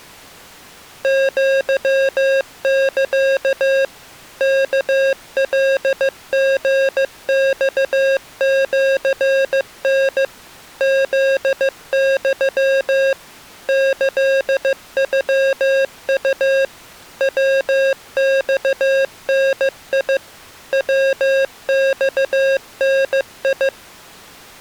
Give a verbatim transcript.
(no speech)